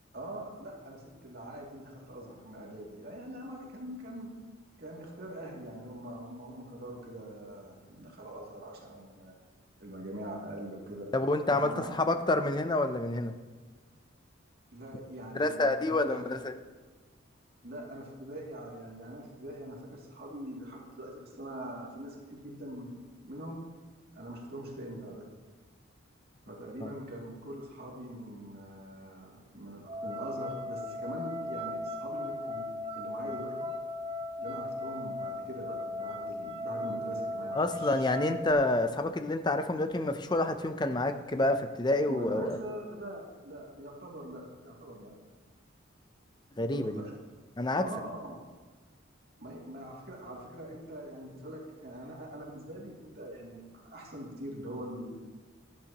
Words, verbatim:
اه لا انا سبت العائد اللي خدت ازهر في الاعدادي، يعني لا ما كان كان كان اختيار اهلي، يعني هم هم هم قرروا كده ندخل ازهر عشان المجاميع اقل وكده طب وانت لكن عملت انا. اصحاب اكتر من هنا ولا من هنا؟ لا يعني المدرسة دي ولا انا المدرسة دي؟ لا انا في ابتدائي، يعني يعني انا في ابتدائي انا فاكر صحابي لحد دلوقتي، بس انا في ناس كتير جدا منهم انا ما شفتهمش تاني بعدها. فتقريبا كان كل صحابي من آه، من من الازهر، بس كمان يعني اصحابي منهم اللي معايا دلوقتي اللي انا عرفتهم بعد كده بقى، بعد ال- بعد المدرسه كمان مش اصلا يعني انت اصحابك اللي انت عارفهم دلوقتي ما فيش ولا واحد فيهم كان معاك بقى في ابتدائي و... أو- المدرسه. لا لا يعتبر لا يعتبر لا غريبة يعتبر دي. لا. انا اه عكسك. اه ما ما على فكره على فكره انت يعني بالنسبه لك، يعني انا انا بالنسبه لي انت يعني احسن بكتير، اللي هو